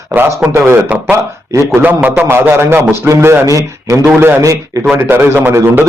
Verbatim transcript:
రాసుకుంటే తప్ప ఈ కులం మతం ఆధారంగా ముస్లింలే అని హిందువులే అని ఇటువంటి టెర్రరిజం అనేది ఉండదు.